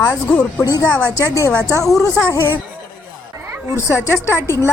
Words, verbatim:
आज घोरपडी गावाच्या देवाचा उरूस आहे. उरसाच्या स्टार्टिंगला